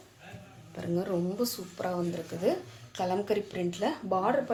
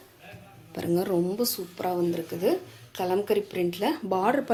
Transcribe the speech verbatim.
பாருங்கள் ரொம்ப சூப்பராக வந்திருக்குது கலம்கரி பிரிண்டில் பார்டர்